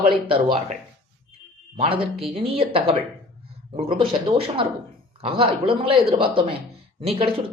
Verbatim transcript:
தகவலை தருவார்கள். மனதிற்கு இனிய தகவல், உங்களுக்கு ரொம்ப சந்தோஷமா இருக்கும். ஆகா, இவ்வளவு நாளா எதிர்பார்த்தோமே, நீ கிடைச்சு